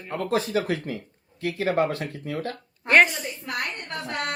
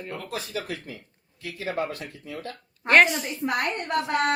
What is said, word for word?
अब कससित खिच्ने के के र बाबासँग खिच्ने एउटा यसमा है बाबा